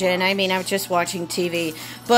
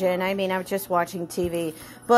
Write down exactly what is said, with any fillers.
And I mean, I was just watching T V. But